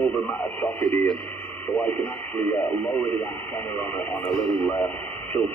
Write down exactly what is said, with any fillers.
the matter socket, Ian, so I can actually uh, lower the antenna on a, on a little uh, tilt